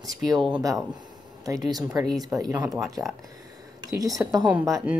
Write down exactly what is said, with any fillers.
spiel about they do some pretties, but you don't have to watch that. So you just hit the home button.